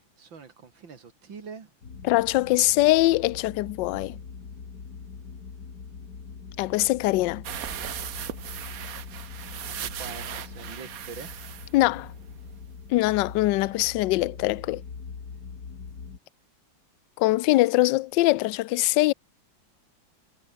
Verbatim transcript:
Sono il confine sottile. Tra ciò che sei e ciò che vuoi. Eh, questa è carina. Qua è una questione di lettere. No, no, no, non è una questione di lettere qui. Confine troppo sottile tra ciò che sei